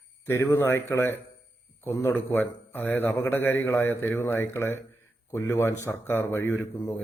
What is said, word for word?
തെരുവ് നായ്ക്കളെ കൊന്നൊടുക്കുവാൻ, അതായത് അപകടകാരികളായ തെരുവ് നായ്ക്കളെ കൊല്ലുവാൻ സർക്കാർ വഴിയൊരുക്കുന്നു